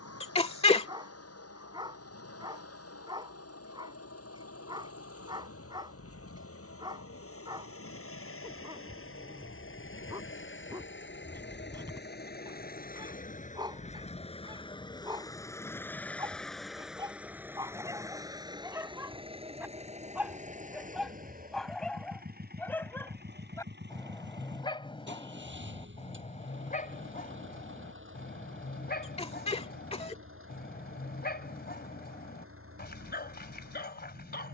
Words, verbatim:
(no speech)